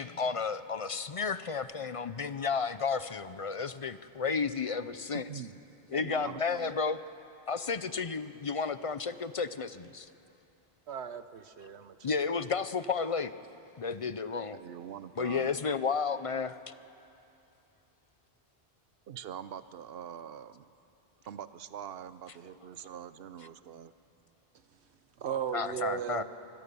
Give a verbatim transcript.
on a on a smear campaign on Benya and Garfield, bro. It's been crazy ever since. It got bad, bro. I sent it to you. You want to check your text messages? All right, I appreciate it. I'm yeah, it was Gospel Parlay that did the wrong. But yeah, it's been wild, man. So I'm about to, uh, I'm about to slide. I'm about to hit this uh, general squad. Oh, all right, yeah. all right, all right.